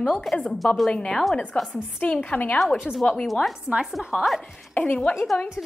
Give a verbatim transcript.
Milk is bubbling now and it's got some steam coming out, which is what we want. It's nice and hot. And then what you're going to